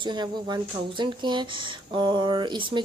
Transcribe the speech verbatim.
जो है वो वन थाउजेंड के हैं और इसमें